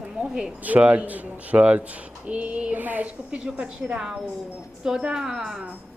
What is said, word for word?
Morrer. Certo, certo. E o médico pediu para tirar o, toda